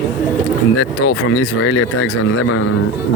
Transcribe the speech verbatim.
Net toll from Israeli attacks on Lebanon